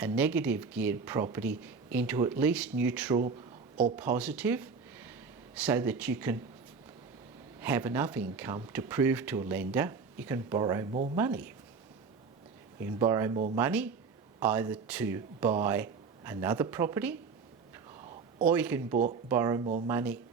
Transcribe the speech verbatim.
a negative geared property into at least neutral or positive, so that you can have enough income to prove to a lender you can borrow more money. You can borrow more money either to buy another property, or you can bo- borrow more money